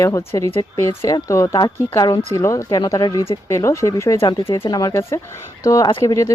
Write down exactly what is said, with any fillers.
হচ্ছে রিজেক্ট পেয়েছে, তো তার কি কারণ ছিল, কেন তারা রিজেক্ট পেলো সেই বিষয়ে জানতে চেয়েছেন আমার কাছে। তো আজকে ভিডিওতে